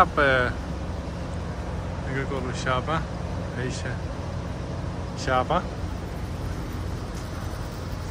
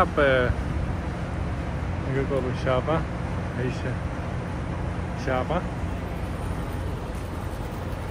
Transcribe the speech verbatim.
Schapen. Ik ook wel Schapen. Deze Schapen.